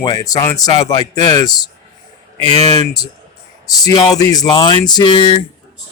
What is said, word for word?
way. It's on its side like this, and see all these lines here?